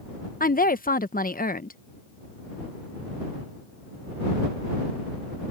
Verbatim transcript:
I'm very fond of money earned.